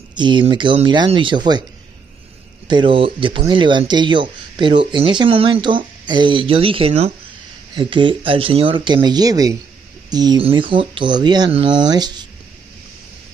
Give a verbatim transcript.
y me quedó mirando y se fue. Pero después me levanté yo. Pero en ese momento eh, yo dije, ¿no? Eh, que al Señor que me lleve. Y me dijo, todavía no es